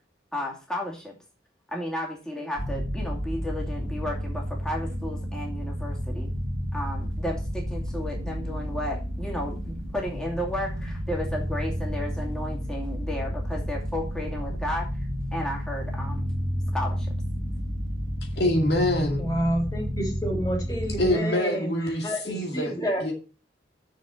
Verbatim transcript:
uh, scholarships. I mean, obviously they have to, you know, be diligent, be working, but for private schools and university, um, them sticking to it, them doing what, you know, putting in the work, there is a grace and there is anointing there because they're co-creating with God. And I heard um, scholarships. Amen. Wow, thank you so much. Amen. Amen. We receive it.